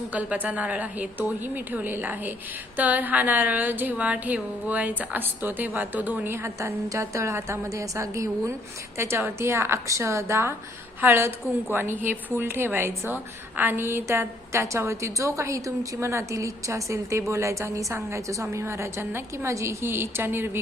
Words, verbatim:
संकल्पाचा नारळ आहे तोही मी ठेवलेला आहे। तर हा नारळ जेव्हा ठेवायचा असतो तेव्हा तो दोन्ही हातांच्या तळहातामध्ये असा घेऊन त्याच्यावरती ह्या अक्षदा, हळद, कुंकू आणि हे फूल ठेवायचं आणि त्या त्याच्यावरती जो काही तुमची मनातील इच्छा असेल ते बोलायचं आणि सांगायचं स्वामी महाराजांना की माझी ही इच्छा निर्विघ्न